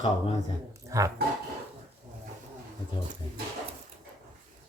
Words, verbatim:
เข้ามาซะครับขอโทษ